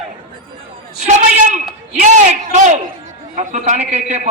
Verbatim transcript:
సమయం ఏక్ దో ప్రస్తుతానికైతే